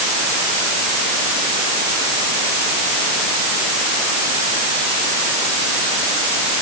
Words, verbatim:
(no speech)